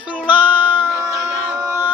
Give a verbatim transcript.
Rasulullah.